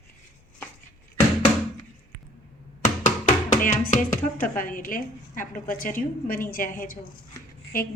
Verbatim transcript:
આપણે આમ સેજ થપથપાવીએ એટલે આપણું કચરિયું બની જાય. જો એક